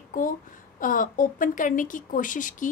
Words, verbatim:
को ओपन करने की कोशिश की